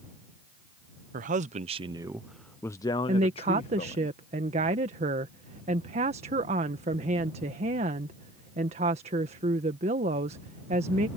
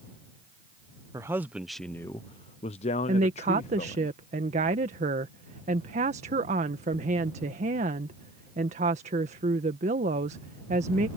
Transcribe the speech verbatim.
Her husband, she knew, was down and at they caught the ship and guided her and passed her on from hand to hand and tossed her through the billows as many